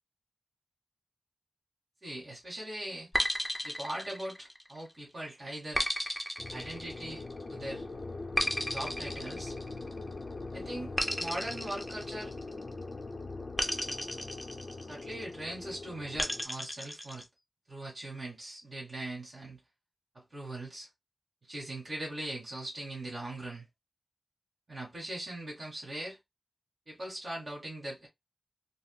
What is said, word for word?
See, especially the part about how people tie their identity to their job titles. I think modern work culture certainly trains us to measure our self worth through achievements, deadlines, and approvals, which is incredibly exhausting in the long run. When appreciation becomes rare, people start doubting their